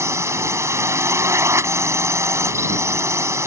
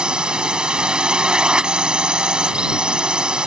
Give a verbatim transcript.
(no speech)